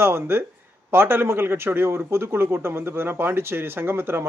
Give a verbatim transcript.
வந்து பாட்டாளி மக்கள் கட்சியுடைய ஒரு பொதுக்குழு கூட்டம் வந்து பார்த்தீங்கன்னா பாண்டிச்சேரி சங்கமித்ரா